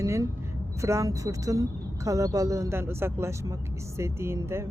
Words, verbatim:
Frankfurt'un kalabalığından uzaklaşmak istediğinde